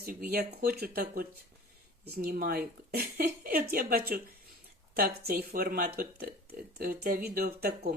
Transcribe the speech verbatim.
собі як хочу, так от знімаю. От я бачу так цей формат, от це відео в такому.